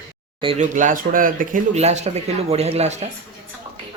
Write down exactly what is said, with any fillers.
तो ये जो ग्लास गुड़ा देखलु ग्लासटा देखलु बढ़िया ग्लासटा